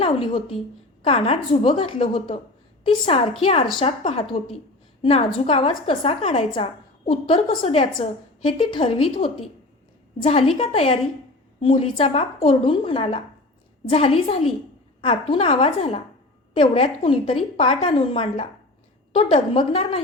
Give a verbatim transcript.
लावली होती, कानात झुबं घातलं होतं. ती सारखी आरशात पाहत होती. नाजूक आवाज कसा काढायचा, उत्तर कसं द्यायचं हे ती ठरवीत होती. झाली का तयारी? मुलीचा बाप ओरडून म्हणाला. झाली झाली, आतून आवाज आला. तेवढ्यात कुणीतरी पाट आणून मांडला. तो डगमगणार नाही